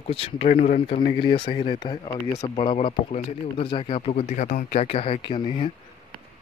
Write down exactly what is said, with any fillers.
कुछ drain run करने के लिए सही रहता है। और ये सब बड़ा बड़ा पोकलेन। चलिए उधर जाके आप लोग को दिखाता हूँ क्या क्या है क्या नहीं है।